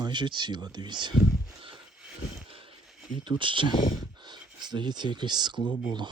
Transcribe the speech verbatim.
майже ціла, дивіться. І тут ще, здається, якесь скло було.